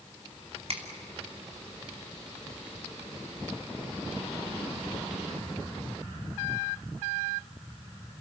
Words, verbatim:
(no speech)